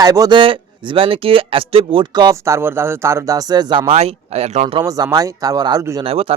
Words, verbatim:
আইবদে যিবা নাকি স্টিভ উডকফ তারপর তার আছে জামাই ডোনাল্ড ট্রাম্পের জামাই তারপর আরো দুজন আইব।